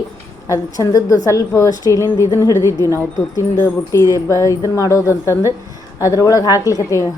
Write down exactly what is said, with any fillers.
ಅದು ಚಂದದ್ದು ಸ್ವಲ್ಪ ಸ್ಟೀಲಿಂದ ಇದನ್ನು ಹಿಡಿದಿದ್ವಿ ನಾವು ತುತ್ತಿಂದು ಬುಟ್ಟಿ ಬ ಇದನ್ನು ಮಾಡೋದು ಅಂತಂದು ಅದ್ರೊಳಗೆ ಹಾಕ್ಲಿಕ್ಕತ್ತೀವಿ